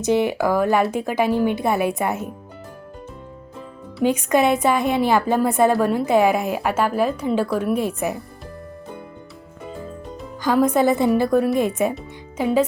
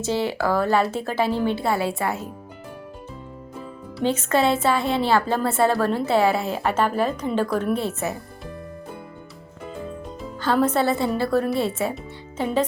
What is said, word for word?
जे लाल तिखट आणि मीठ घालायचं आहे, मिक्स करायचं आहे आणि आपला मसाला बनून तयार आहे। आता आपल्याला थंड करून घ्यायचा आहे। हा मसाला थंड करून घ्यायचा आहे। थंड